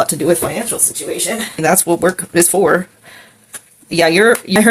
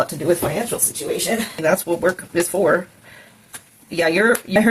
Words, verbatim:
to do with financial situation, and that's what work is for. Yeah, you're, I heard